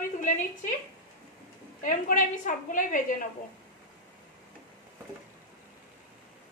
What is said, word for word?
আমি তুলে নিচ্ছি। এরকম করে আমি সবগুলোই ভেজে নেবো।